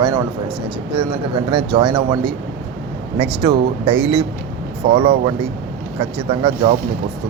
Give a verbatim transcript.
Join అవ్వండి friends. నేను చెప్పేది ఏంటంటే వెంటనే జాయిన్ అవ్వండి, నెక్స్ట్ డైలీ ఫాలో అవ్వండి, ఖచ్చితంగా జాబ్ మీకు వస్తుంది.